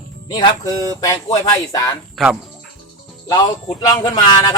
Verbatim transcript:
นี่ครับคือแปลงกล้วยภาคอีสานครับเราขุดร่องขึ้นมานะครับ